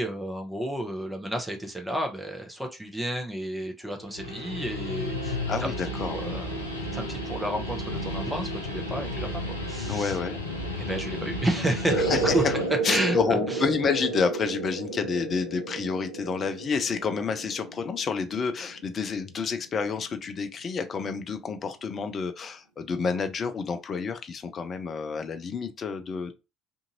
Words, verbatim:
Heu, en gros, heu, la menace a été celle-là, beh, soit tu viens et tu as ton C D I et et Ah tant oui, pis pour, d'accord. heu, tant pis pour la rencontre de ton enfant, soit tu viens pas et tu l'as pas, quoi. Ouais, ouais. Et beh, je l'ai pas eu. Du coup On peut imaginer. Après, j'imagine qu'il y a des des des priorités dans la vie et c'est quand même assez surprenant sur les deux les des deux expériences que tu décris, il y a quand même deux comportements de de managers ou d'employeurs qui sont quand même, heu, à la limite, heu, de